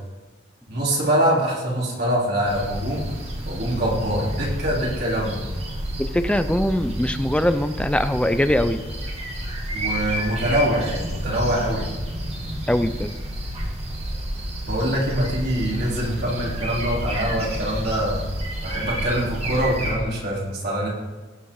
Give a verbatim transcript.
نص ملعب، احسن نص ملعب في العالم. هجوم، هجوم جبار، دكه دكه جامده. الفكرة هجومهم مش مجرد ممتع، لا هو ايجابي قوي. ومتنوع، يعني متنوع قوي. قوي بجد. بقول لك ايه، ما تيجي ننزل نكمل الكلام ده على القهوه؟ الكلام ده بحب اتكلم في الكوره والكلام مش لازم، بس تعالى ننزل.